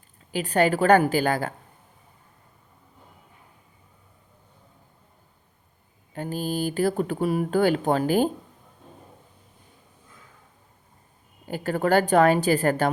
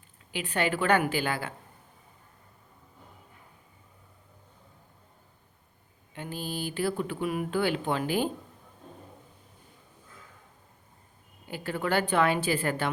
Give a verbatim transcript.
ఇటు సైడ్ కూడా అంతేలాగా నీట్గా కుట్టుకుంటూ వెళ్ళిపోండి. ఇక్కడ కూడా జాయిన్ చేసేద్దాం.